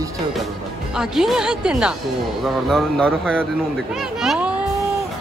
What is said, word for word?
しちゃうから。あ、牛乳入ってんだ。そう、だからなるなるはやで飲んでくれる。あ